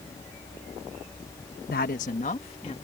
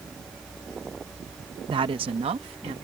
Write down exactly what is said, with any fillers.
That is enough, and